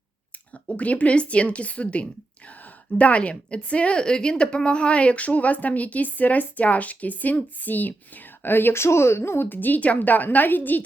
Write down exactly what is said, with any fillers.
укріплює стінки судин. Далі, це він допомагає, якщо у вас там якісь розтяжки, синці, якщо ну, дітям, да, навіть дітям,